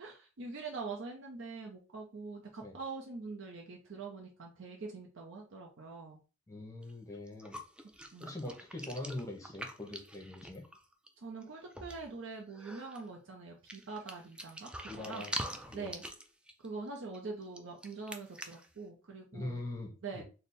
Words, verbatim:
육 일이나 와서 했는데 못 가고 근데 네. 갔다 오신 분들 얘기 들어보니까 되게 재밌다고 하더라고요. 음 네. 혹시 뭐 음. 특히 좋아하는 노래 있으세요? 콜드플레이 노래 중에? 저는 콜드플레이 노래 뭐 유명한 거 있잖아요. 비바다 리자인가? 그거랑 비바 네. 네. 그거 사실 어제도 막 운전하면서 들었고 그리고 음. 네.